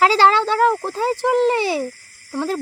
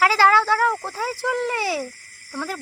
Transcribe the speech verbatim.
আরে দাঁড়াও দাঁড়াও, কোথায় চললে? তোমাদের